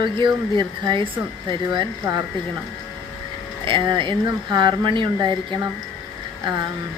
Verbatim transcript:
ആരോഗ്യവും ദീർഘായുസ്സും തരുവാൻ പ്രാർത്ഥിക്കണം. എന്നും ഹാർമണി ഉണ്ടായിരിക്കണം,